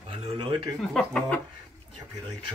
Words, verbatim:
Hallo Leute, guck mal, ich habe hier direkt schon